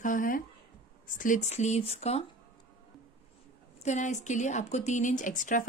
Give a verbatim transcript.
रखा है slit sleeves का, तो ना इसके लिए आपको तीन इंच एक्स्ट्रा